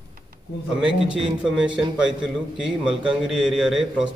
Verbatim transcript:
हमें किसी इनफॉरमेशन पाइथिलु कि मलकानगिरी एरिया रे